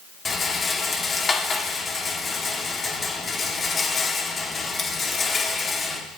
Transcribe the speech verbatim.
(no speech)